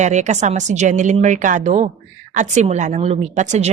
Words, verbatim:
kasama si Jeneline Mercado at simula nang lumipat sa